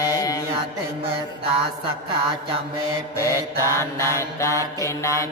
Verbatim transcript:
ญาติเมตตาสักขาจะเมเปตานันตาเกนัน